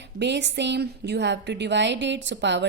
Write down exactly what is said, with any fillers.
base same, you have to divide it, so power